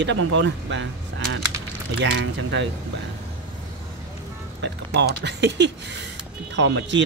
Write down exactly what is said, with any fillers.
đó bông phô nè bà xa vàng chẳng thơ bà bẹt cả bọt thò mà chia